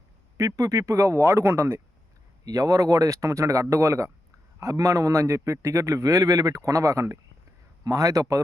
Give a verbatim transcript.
పిప్పు పిప్పుగా వాడుకుంటుంది. ఎవరు కూడా ఇష్టం వచ్చినట్టుగా అడ్డగోలుగా అభిమానం ఉందని చెప్పి టికెట్లు వేలు వేలు పెట్టి కొనబాకండి. మహా అయితే పది